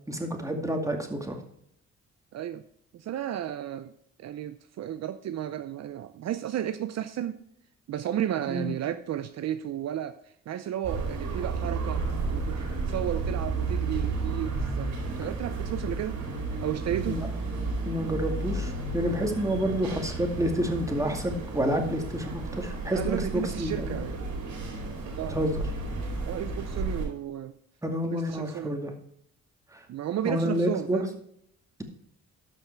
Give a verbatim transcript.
بس انا كنت بحب الدراع بتاع اكس بوكس اكتر. ايوه بس انا يعني ف- جربت ما جر- ما- بحس اصلا الاكس بوكس احسن. بس عمري ما يعني مم. لعبت ولا اشتريته ولا بحس اللي هو يعني في بقى حركه وكنت بتصور وتلعب وتجري في بس جربت تلعب في اكس بوكس قبل كده او اشتريته؟ لا، ما جربتوش، يعني بحس ان هو برضه حاسبات بلاي ستيشن بتبقى احسن والعاب بلاي ستيشن اكتر، بحس عايز ان اقول لك اكس الاتنين بوكس نفس الشركه. اه بتهزر. اه اكس بوكس سوني انا اول وبلاي مره ستيشن اعرف الحوار سوني. ده. ما هما هو انا بينافسوا الاكس نفسهم بوكس فاهم.